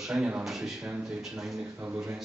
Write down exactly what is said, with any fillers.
na mszy świętej czy na innych nabożeństwach